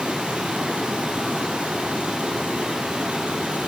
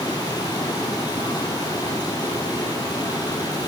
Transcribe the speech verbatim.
(no speech)